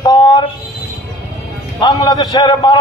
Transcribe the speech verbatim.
পর বাংলাদেশের